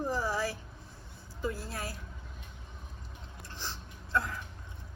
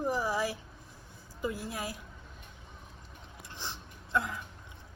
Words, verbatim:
เลยตัวใหญ่ๆ